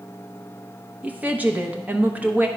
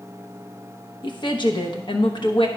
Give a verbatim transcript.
He fidgeted and looked away.